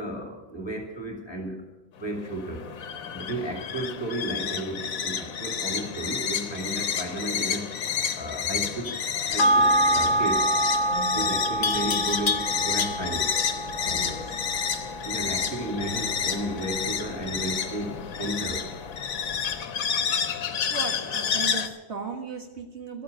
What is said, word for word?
uh, web fluids and web shooter. But in actual storyline and in actual comic stories, you will find that Spider-Man is a uh, high-speed high-speed kid who is actually very good at, good at science. And he has actually made his own web shooter and web fluid himself. What? And the Tom you're speaking about?